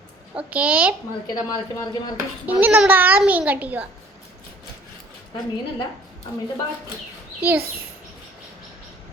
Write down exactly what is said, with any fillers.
okay മറിക്കടാ മറിക്കി മറിക്കി മറിക്കി ഇനി നമ്മൾ ആ മീൻ കട്ടിക്കുക ആ മീനല്ല അമ്മയുടെ ബാക്കി യെസ്